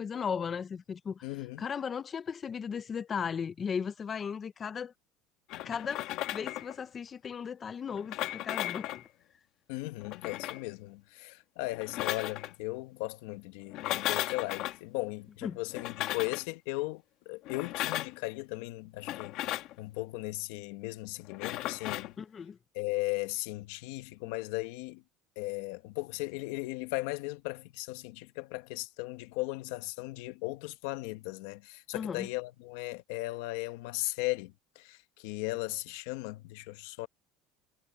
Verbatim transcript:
coisa nova, né? Você fica tipo, Uhum. caramba, eu não tinha percebido desse detalhe. E aí você vai indo e cada, cada vez que você assiste tem um detalhe novo e você fica, caramba. Uhum, é isso mesmo. Ai, Raíssa, olha, eu gosto muito de, de Interestelar. E, bom, e já que você me indicou esse, eu, eu te indicaria também, acho que um pouco nesse mesmo segmento, assim, Uhum. é, científico, mas daí é, um pouco, ele, ele ele vai mais mesmo para ficção científica, para a questão de colonização de outros planetas, né? Só que daí Uhum. ela não é, ela é uma série que ela se chama, deixa eu só